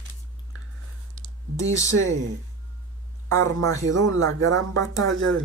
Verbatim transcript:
Dice Armagedón, la gran batalla del